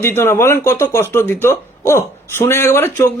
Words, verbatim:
দিত না, বলেন কত কষ্ট দিত। ও শুনে একবারে চোখ